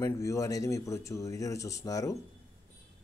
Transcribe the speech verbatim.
View అనేది మీరు ఇప్పుడు వీడియోలో చూస్తున్నారు.